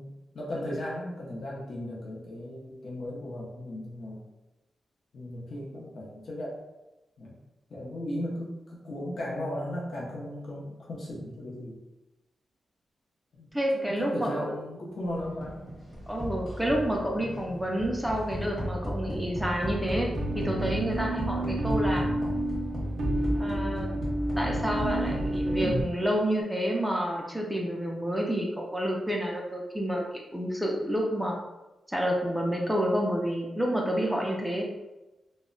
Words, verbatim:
nó cần thời gian, cần thời gian tìm được cái cái cái mới phù hợp với mình. Nhưng mà nhiều khi cũng phải chấp nhận. Cái ý mà cứ, cứ cuống càng lo nó càng không không không xử được cái gì. Thế cái lúc mà cậu cũng không lo lắng quá. Ừ, cái lúc mà cậu đi phỏng vấn sau cái đợt mà cậu nghỉ dài như thế thì tôi thấy người ta hay hỏi cái câu là à, tại sao bạn lại nghỉ việc lâu như thế mà chưa tìm được việc mới, thì cậu có lời khuyên nào cho tớ khi mà kiểu ứng xử lúc mà trả lời phỏng vấn mấy câu được không? Bởi vì lúc mà tớ bị hỏi như thế